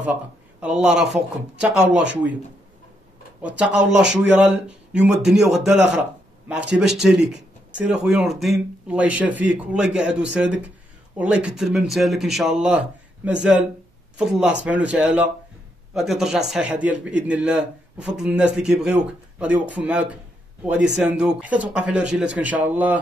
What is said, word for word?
الله رافقكم اتقوا الله شويه واتقوا الله شويه راه اليوم الدنيا وغدا الاخره ما عرفتي باش تاليك. سير اخويا نور الدين الله يشافيك والله يقعد وسادك والله يكثر من مثالك ان شاء الله. مازال بفضل الله سبحانه وتعالى غادي ترجع الصحيحه ديالك باذن الله، وفضل الناس اللي كيبغيوك غادي يوقفوا معاك وغادي يساندوك حتى توقف على رجلاتك ان شاء الله.